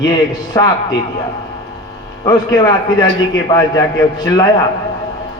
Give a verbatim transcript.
ये एक साप दे दिया। उसके बाद पिताजी के पास जाके चिल्लाया